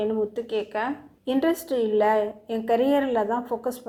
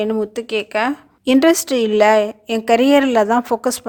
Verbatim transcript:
என்ன முத்து கேட்க, இன்ட்ரெஸ்ட் இல்லை, என் கரியரில் தான் ஃபோக்கஸ்